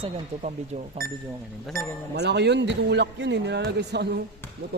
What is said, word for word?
Sa ganito, pang video, pang video mo. Basta ganyan. Malaki yun, di tulak yun eh, nilalagay sa ano.